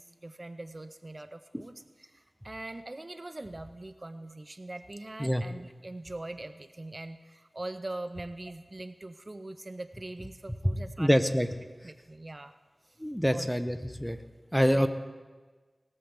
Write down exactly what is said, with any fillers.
different desserts made out of fruits. And I think it was a lovely conversation that we had, Yeah, and we enjoyed everything. And all the memories linked to fruits and the cravings for fruits has started that's to right. hit with me. Yeah, That's right. awesome. That's right. I